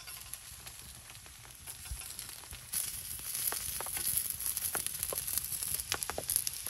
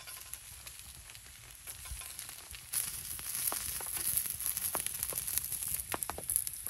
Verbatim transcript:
(no speech)